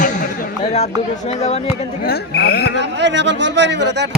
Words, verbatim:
রাত দুটোর সময় যাবানি এখান থেকে